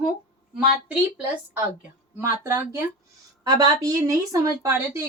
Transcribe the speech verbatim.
हूँ मात्री प्लस आज्ञा, मात्राज्ञा। अब आप ये नहीं समझ पा रहे थे